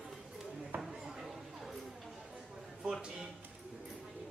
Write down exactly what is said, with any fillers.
forty